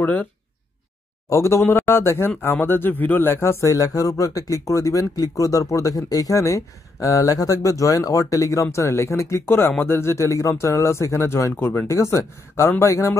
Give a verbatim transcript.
ওকে তো বন্ধুরা দেখেন আমাদের যে ভিডিও লেখা সেই লেখার উপর একটা ক্লিক করে দিবেন। ক্লিক করে দেওয়ার পর দেখেন এখানে লেখা থাকবে জয়েন আওয়ার টেলিগ্রাম চ্যানেল। এখানে ক্লিক করে আমাদের যে টেলিগ্রাম চ্যানেল আছে এখানে জয়েন করবেন, ঠিক আছে। কারণ ভাই এখানে আমরা